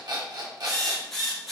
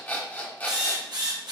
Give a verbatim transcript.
(no speech)